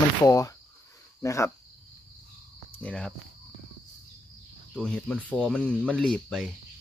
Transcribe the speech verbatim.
มันฟอนะครับนี่นะครับตัวเห็ดมันฟอมันมันหลีบไป